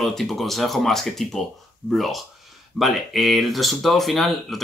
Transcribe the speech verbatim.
tipo consejo más que tipo blog. Vale, el resultado final lo